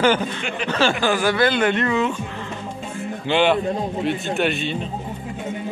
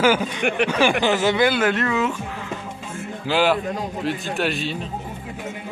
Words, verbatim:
Ça s'appelle de l'humour. Voilà, petit tagine.